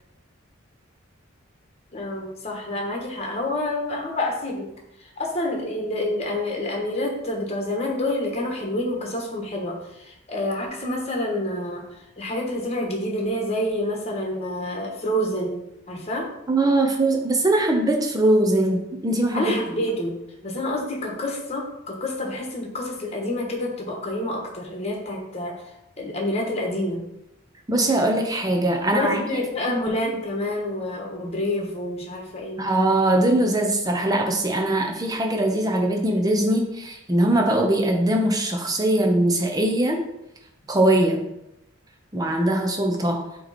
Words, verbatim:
آه، صح، لا معاكي حق. هو هو بقى سيبك اصلا ال- ال- الاميرات بتوع زمان دول اللي كانوا حلوين وقصصهم حلوه. آه، عكس مثلا آه، الحاجات اللي طلعت جديده اللي هي زي مثلا فروزن، عارفه؟ اه فروز، بس انا حبيت فروزن، انتي ما انا حبيتي؟ حبيته، بس انا قصدي كقصه كقصه بحس ان القصص القديمه كده بتبقى قيمه اكتر، اللي هي بتاعت آه، الاميرات القديمه. بصي هقول لك حاجه، انا الناس بتاعت معاكي. بقى مولان كمان و- وبريف ومش عارفه ايه. اه دول لزاز الصراحه. لا بصي، انا في حاجه لذيذه عجبتني في ديزني، ان هما بقوا بيقدموا الشخصيه النسائيه قويه وعندها سلطه.